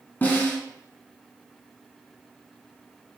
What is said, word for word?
(no speech)